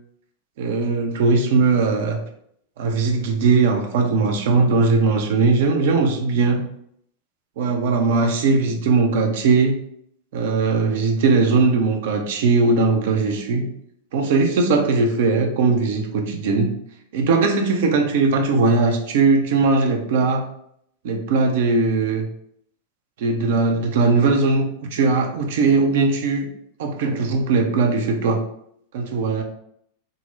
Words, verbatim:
Euh, tourisme, euh, à visite guidée en trois dimensions dont j'ai mentionné. J'aime, j'aime aussi bien, ouais, voilà, marcher, visiter mon quartier, euh, visiter les zones de mon quartier ou dans lequel je suis. Donc, c'est juste ça que je fais hein, comme visite quotidienne. Et toi, qu'est-ce que tu fais quand tu, quand tu voyages? Tu, tu manges les plats, les plats de, de, de la, de la nouvelle zone où tu as, où tu es, ou bien tu optes toujours pour les plats de chez toi quand tu voyages?